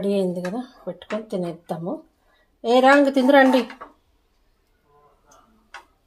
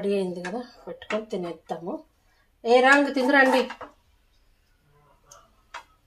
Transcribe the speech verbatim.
Ready అయింది కదా, పెట్టుకొని తినేద్దాము. ఏ రాంగ్ తిందురండి.